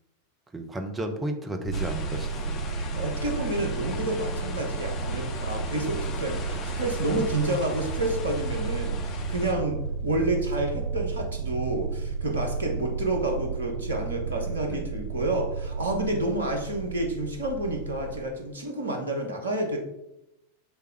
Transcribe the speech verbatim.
그 관전 포인트가 되지 않을까 싶습니다. 어떻게 보면은 농구도 마찬가지야. 아, 그래서 스트레스 너무 긴장하고 스트레스 받으면은 그냥 원래 잘 했던 샷도 그 바스켓 못 들어가고 그렇지 않을까 생각이 들고요. 아, 근데 너무 아쉬운 게 지금 시간 보니까 제가 지금 친구 만나러 나가야 될